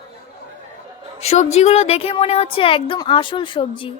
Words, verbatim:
সবজিগুলো দেখে মনে হচ্ছে একদম আসল সবজি।